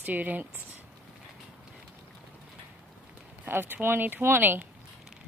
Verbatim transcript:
students of twenty twenty.